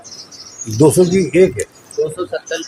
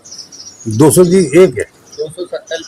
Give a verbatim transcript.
दो सौ जी एक है, दो सौ सत्तर